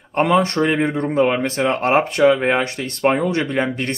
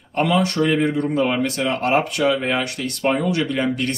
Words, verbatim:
Ama şöyle bir durum da var. Mesela Arapça veya işte İspanyolca bilen birisi